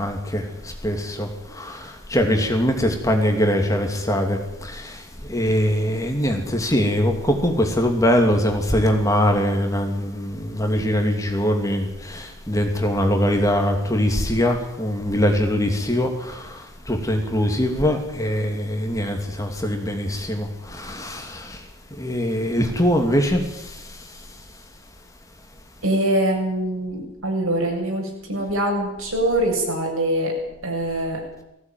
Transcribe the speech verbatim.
anche spesso, cioè principalmente Spagna e Grecia l'estate. E niente, sì, comunque è stato bello, siamo stati al mare una, una decina di giorni dentro una località turistica, un villaggio turistico, tutto inclusive, e niente, siamo stati benissimo. E il tuo invece? E, allora, il mio ultimo viaggio risale eh,